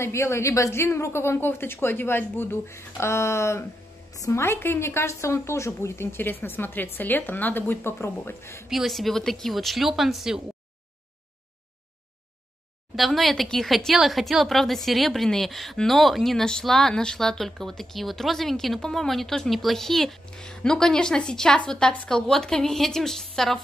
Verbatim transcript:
белый, либо с длинным рукавом кофточку одевать буду. С майкой, мне кажется, он тоже будет интересно смотреться летом. Надо будет попробовать. Купила себе вот такие вот шлепанцы. Давно я такие хотела, хотела, правда, серебряные, но не нашла, нашла только вот такие вот розовенькие, но, по-моему, они тоже неплохие. Ну, конечно, сейчас вот так с колготками, этим сарафаном